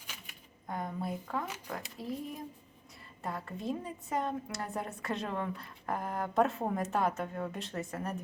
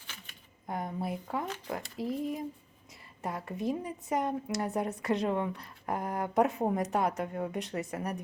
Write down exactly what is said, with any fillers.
мейкап і так, Вінниця. Зараз скажу вам, парфуми татові обійшлися на